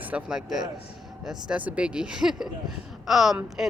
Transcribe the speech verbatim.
stuff like that. Yes. That's that's a biggie. Yes. um, and